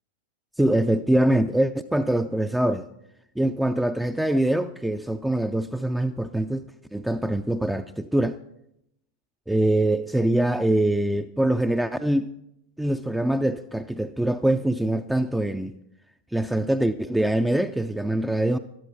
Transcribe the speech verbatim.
Sí, efectivamente, es cuanto a los procesadores. Y en cuanto a la tarjeta de video, que son como las dos cosas más importantes que necesitan, por ejemplo, para arquitectura, eh, sería, eh, por lo general, los programas de arquitectura pueden funcionar tanto en las tarjetas de, de A M D, que se llaman Radeon